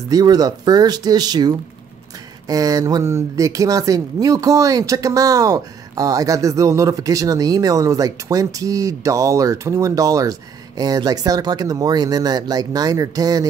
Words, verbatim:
They were the first issue, and when they came out saying, new coin, check them out, uh, I got this little notification on the email, and it was like twenty dollars, twenty-one dollars, and like seven o'clock in the morning, and then at like nine or ten,